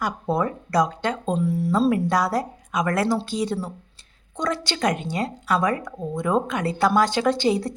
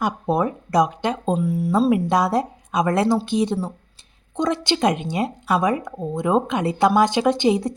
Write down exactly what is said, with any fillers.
അപ്പോൾ ഡോക്ടർ ഒന്നും മിണ്ടാതെ അവളെ നോക്കിയിരുന്നു. കുറച്ചു കഴിഞ്ഞ് അവൾ ഓരോ കളിത്തമാശകൾ ചെയ്ത്